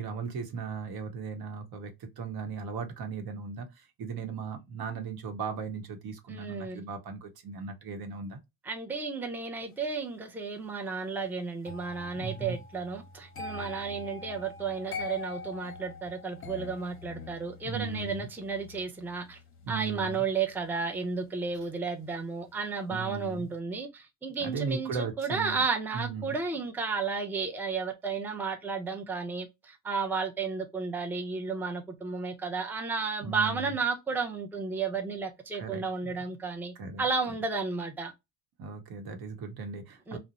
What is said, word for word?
మీరు అమలు చేసిన ఎవరిదైనా ఒక వ్యక్తిత్వం గాని, అలవాటు కానీ ఏదైనా ఉందా? ఇది నేను మా నాన్న నుంచో, బాబాయ్ నుంచో తీసుకున్నాను. హ్మ్. నాకిది బా పనికొచ్చింది అన్నట్టుగా ఏదైనా ఉందా? అంటే ఇంక నేనైతే ఇంక సేమ్ మా నాన్నలాగేనండి. మా నాన్నయితే ఎట్లనో ఇప్పుడు మా నాన్న ఏంటంటే ఎవరితో అయినా సరే నవ్వుతూ మాట్లాడతారు, కలుపుగోలుగా మాట్లాడతారు. ఎవరన్నా హ్మ్. ఏదైనా చిన్నది చేసినా, ఆ! ఈ హ్మ్. మనోళ్ళే కదా! ఎందుకులే వదిలేద్దాము అన్న భావన హ్మ్. ఉంటుంది. ఇంక అదే మీకు కూడా ఇంచుమించు కూడా వచ్చింది. ఆ! నాకు హ్మ్. కూడా ఇంకా అలాగే ఆహ్, ఎవరితో అయినా మాట్లాడడం కానీ, ఆహ్, వాళ్ళతో ఎందుకుండాలి, ఈళ్ళు మన కుటుంబమే కదా! అన్న భావన హ్మ్. నాకు కూడా ఉంటుంది. ఎవరిని లెక్క చేయకుండా కరెక్ట్. ఉండడం కానీ, అలా కరెక్ట్. కరెక్ట్. ఉండదనమాట. ఓకే. థట్ ఈస్ గుడ్ అండి. హ్మ్.